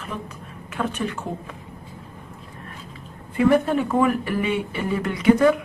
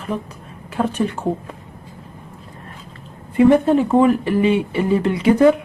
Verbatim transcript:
نخلط كرت الكوب. في مثل يقول اللي اللي بالقدر